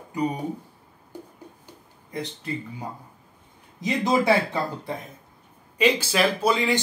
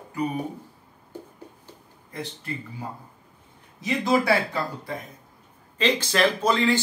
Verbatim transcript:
To stigma. ये दो type का होता है, एक सेल्फ पॉलिनेशन